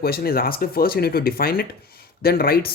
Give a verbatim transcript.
question is asked, first you need to define it, then write